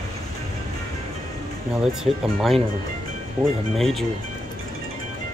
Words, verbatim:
Now let's hit the minor or the major